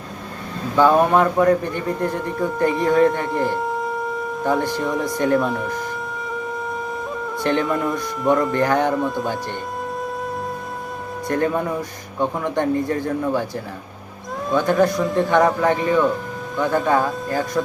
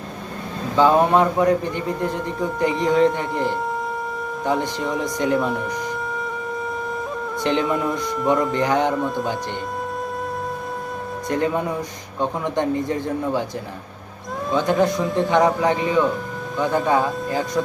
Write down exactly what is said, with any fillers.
বাবা মার পরে পৃথিবীতে যদি কেউ ত্যাগী হয়ে থাকে তাহলে সে হলো ছেলে মানুষ। ছেলে মানুষ বড় বেহায়ার মতো বাঁচে। ছেলে মানুষ কখনো তার নিজের জন্য বাঁচে না। কথাটা শুনতে খারাপ লাগলেও কথাটা একশো